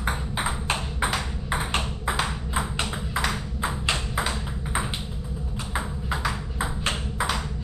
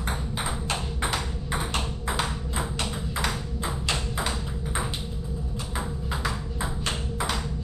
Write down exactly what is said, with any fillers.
(no speech)